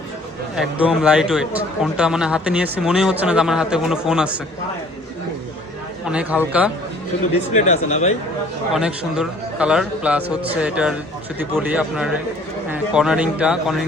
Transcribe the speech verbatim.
একদম light weight. ফোনটা মানে হাতে নিয়েছি মনেই হচ্ছে না যে আমার হাতে কোনো ফোন আছে, অনেক হালকা। শুধু ডিসপ্লেটা আছে না ভাই, অনেক সুন্দর কালার। প্লাস হচ্ছে এটার যদি বলি আপনার কর্নারিংটা কর্নারিং